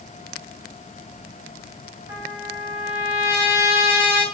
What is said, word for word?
(no speech)